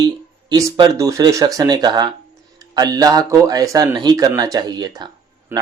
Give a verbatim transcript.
इस पर दूसरे शख्स ने कहा, अल्लाह को ऐसा नहीं करना चाहिए था।